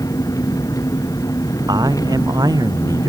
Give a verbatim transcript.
I am Iron Leader.